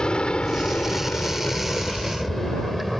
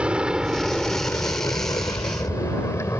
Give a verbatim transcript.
(no speech)